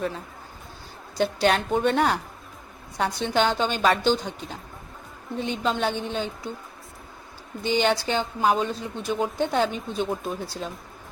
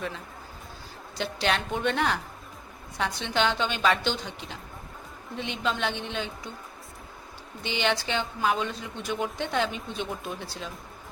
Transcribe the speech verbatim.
না, যা ট্যান পড়বে না, সানস্ক্রিন ছাড়া তো আমি বাড়িতেও থাকি না, কিন্তু লিপ বাম লাগিয়ে নিলাম একটু দিয়ে। আজকে মা বলেছিল পুজো করতে, তাই আমি পুজো করতে বসেছিলাম।